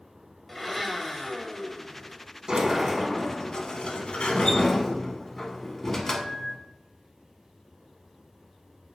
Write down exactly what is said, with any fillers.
(no speech)